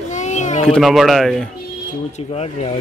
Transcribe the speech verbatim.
कितना बड़ा है ये? चूची काट रहा है।